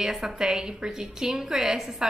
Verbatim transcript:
essa tag, porque quem me conhece sabe